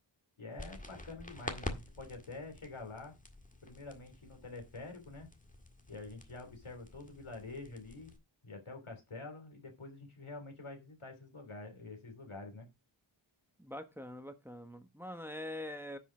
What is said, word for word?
E é bacana demais, a gente pode até chegar lá, primeiramente no teleférico, né? E a gente já observa todo o vilarejo ali, e até o castelo, e depois a gente realmente vai visitar esses lugares, esses lugares, né? Bacana, bacana, mano. Mano, é.